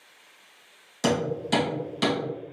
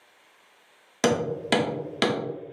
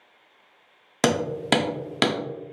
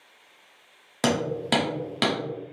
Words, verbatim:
(no speech)